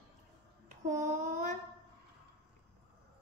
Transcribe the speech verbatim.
four